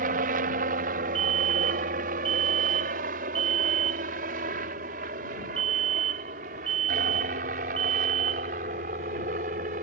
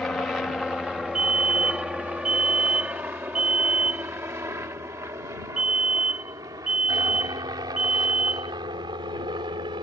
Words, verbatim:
(no speech)